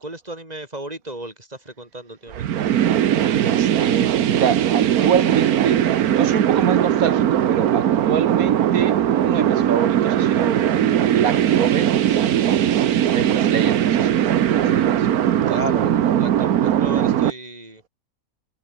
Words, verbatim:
¿Cuál es tu anime favorito o el que estás frecuentando últimamente? Mira, actualmente, yo soy un poco más nostálgico, pero actualmente uno de mis favoritos ha sido Black Clover, Demon Slayer. Claro, Black Clover estoy